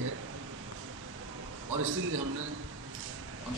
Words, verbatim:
और इसीलिए हमने